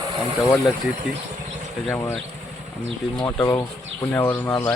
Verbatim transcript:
आमच्या वडिलाची ती, त्याच्यामुळे आणि ती मोठा भाऊ पुण्यावरून आला आहे.